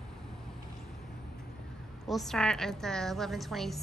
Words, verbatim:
We'll start at the eleven twenty